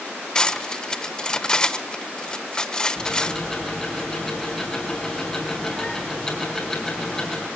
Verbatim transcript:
(no speech)